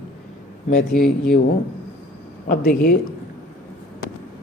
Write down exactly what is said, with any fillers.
Math ये ये हो। अब देखिए